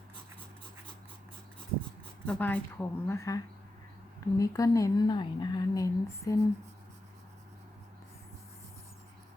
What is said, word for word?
ระบายผมนะคะตรงนี้ก็เน้นหน่อยนะคะเน้นเส้น